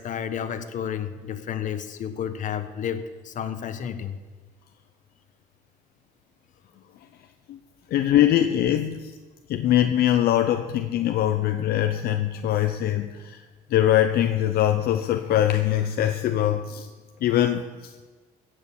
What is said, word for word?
The idea of exploring different lives you could have lived sound fascinating. It really is. It made me a lot of thinking about regrets and choices. The writing is also surprisingly accessible, even